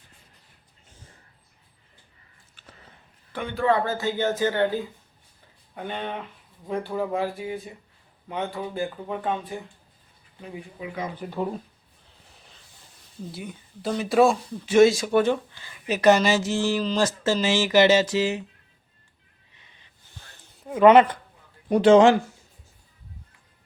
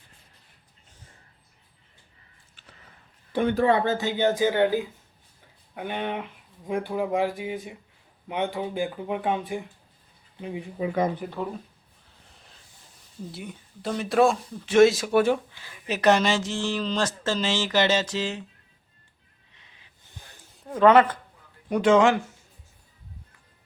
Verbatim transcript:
તો મિત્રો આપણે થઈ ગયા છે રેડી અને હવે થોડા બહાર જઈએ છીએ. મારે થોડું બેકરું પણ કામ છે અને બીજું પણ કામ છે થોડું જી. તો મિત્રો જોઈ શકો છો એ કાનાજી મસ્ત નહીં કાઢ્યા છે. રોનક હું જવાન